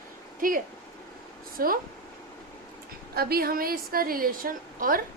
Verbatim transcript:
ठीक है। सो so, अभी हमें इसका रिलेशन और